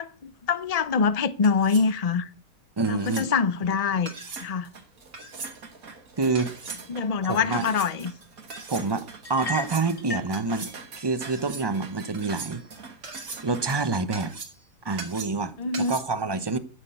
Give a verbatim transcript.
ต้มยำแต่ว่าเผ็ดน้อยไงคะอืเราก็จะสั่มงเขาได้ค่ะคืออย่าบอกนะว่าผมอะทำอร่อยผมอะเอาถ้าถ้าให้เปรียบนะมันคือคือต้มยำอะมันจะมีหลายรสชาติหลายแบบอ่าพวกนี้ว่ะอือฮึแล้วก็ความอร่อยจะไม่